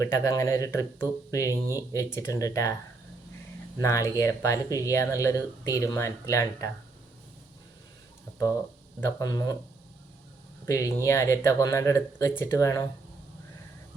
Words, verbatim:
വീട്ടൊക്കെ അങ്ങനെ ഒരു ട്രിപ്പ് പിഴിഞ്ഞ് വെച്ചിട്ടുണ്ട് കേട്ടാ. നാളികേരപ്പാൽ പിഴിയാന്നുള്ളൊരു തീരുമാനത്തിലാണ് കേട്ടോ. അപ്പോൾ ഇതൊക്കെ ഒന്ന് പിഴിഞ്ഞ് ആദ്യത്തൊക്കെ ഒന്നാണ്ട് എടുത്ത് വെച്ചിട്ട് വേണം